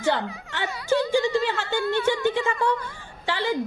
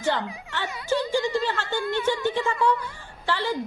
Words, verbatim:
Jump. আর ঠিক যদি তুমি হাতের নিচের দিকে থাকো তাহলে